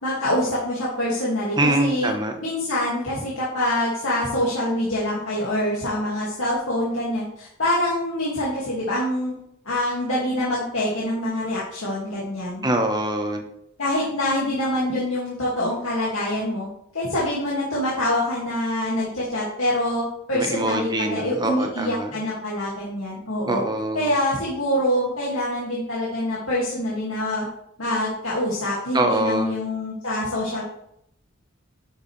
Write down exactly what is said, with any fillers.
makausap mo siya personally. Mm, Kasi tama. minsan, kasi kapag sa social media lang kayo or sa mga cellphone, ganyan, parang minsan kasi 'di ba ang ang dali na magpeke ng mga reaksyon, ganyan. Oo. Kahit na hindi naman yun yung totoong kalagayan mo, kahit sabihin mo na tumatawa ka na nagcha-chat pero May personally emoji pala, 'no, eh, oo, umiiyak tama. ka na pala, ganyan, oo. Oo. Kaya siguro kailangan din talaga na personally na magkausap, hindi lang Oo. yung sa social